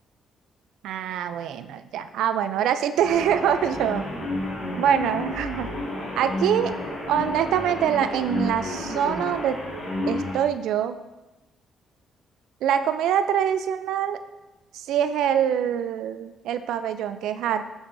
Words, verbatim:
Ah, bueno, ya. Ah, bueno, ahora sí te digo yo. Bueno, aquí, honestamente, en la, en la zona donde estoy yo, la comida tradicional sí es el, el pabellón, que es arroz.